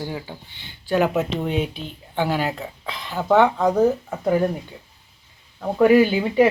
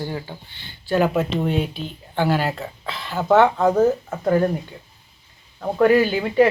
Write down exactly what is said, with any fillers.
കിട്ടും, ചിലപ്പോൾ to eighty അങ്ങനെയൊക്കെ. അപ്പോൾ അത് അത്രയിൽ നിൽക്കും. നമുക്കൊരു ലിമിറ്റേഷൻ